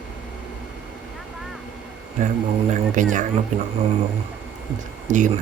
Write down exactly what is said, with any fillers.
นะมองนางกระหยางเนาะพี่น้องมองยืน